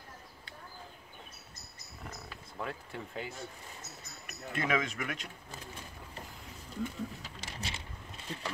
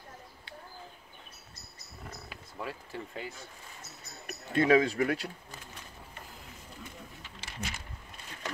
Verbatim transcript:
And that's about it, Tim Face. Do you know his religion?